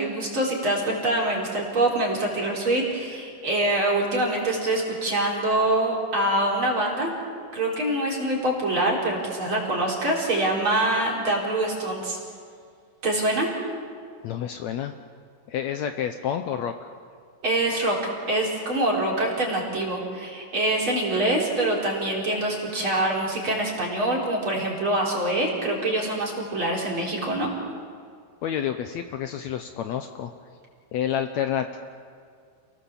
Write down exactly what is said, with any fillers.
gusto, si te das cuenta, me gusta el pop, me gusta Taylor Swift. Eh, últimamente estoy escuchando a una banda, creo que no es muy popular, pero quizás la conozcas, se llama The Blue Stones. ¿Te suena? No me suena. ¿E- ¿Esa que es punk o rock? Es rock, es como rock alternativo. Es en inglés, pero también tiendo a escuchar música en español, como por ejemplo a Zoé. Creo que ellos son más populares en México, ¿no? Pues yo digo que sí, porque eso sí los conozco. El alternat